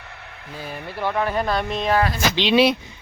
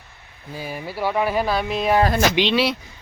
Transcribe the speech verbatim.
ને મિત્રો અટાણે છે ને અમે હે ને બીની